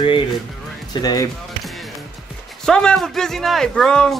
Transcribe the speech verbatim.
created today. So I'm gonna have a busy night, bro.